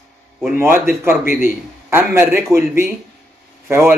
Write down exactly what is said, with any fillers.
والمواد الكربيدية. أما الريكويل بي فهو